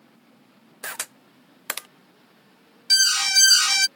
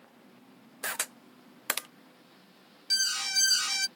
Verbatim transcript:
(no speech)